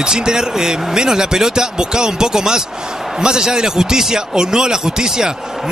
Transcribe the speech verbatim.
sin tener eh, menos la pelota, buscaba un poco más, más allá de la justicia o no la justicia.